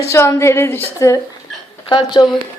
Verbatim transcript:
Şu an yere düştü. Kalk çabuk.